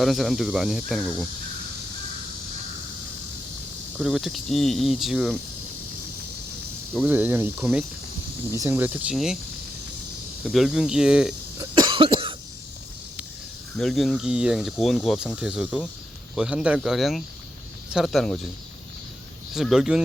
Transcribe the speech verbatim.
다른 사람들도 많이 했다는 거고. 그리고 특히 이, 이 지금 여기서 얘기하는 이코믹 이 미생물의 특징이 그 멸균기에 멸균기의 이제 고온 고압 상태에서도 거의 한 달 가량 살았다는 거지. 사실 멸균